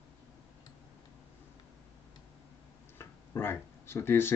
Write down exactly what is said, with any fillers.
Right. So this